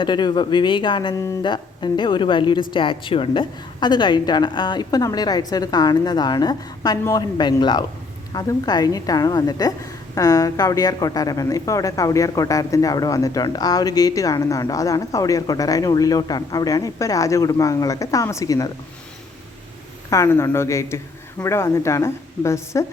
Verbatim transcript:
ഒരു വിവേകാനന്ദൻ്റെ ഒരു വലിയൊരു സ്റ്റാച്യു ഉണ്ട്. അത് കഴിഞ്ഞിട്ടാണ് ഇപ്പോൾ നമ്മൾ ഈ റൈറ്റ് സൈഡ് കാണുന്നതാണ് മൻമോഹൻ ബംഗ്ലാവ്. അതും കഴിഞ്ഞിട്ടാണ് വന്നിട്ട് കവടിയാർ കൊട്ടാരം വരുന്നത്. ഇപ്പോൾ അവിടെ കവടിയാർ കൊട്ടാരത്തിൻ്റെ അവിടെ വന്നിട്ടുണ്ട്. ആ ഒരു ഗേറ്റ് കാണുന്നുണ്ടോ, അതാണ് കവടിയാർ കൊട്ടാരം. അതിന് ഉള്ളിലോട്ടാണ്, അവിടെയാണ് ഇപ്പോൾ രാജകുടുംബാംഗങ്ങളൊക്കെ താമസിക്കുന്നത്. കാണുന്നുണ്ടോ ഗേറ്റ്? ഇവിടെ വന്നിട്ടാണ് ബസ്